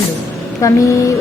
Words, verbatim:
তো আমি